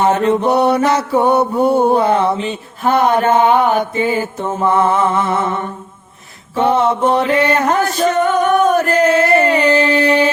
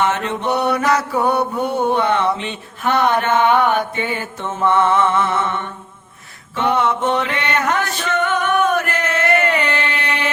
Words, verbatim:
পারব না কভু আমি হারাতে তোমায় কবরে হাসরে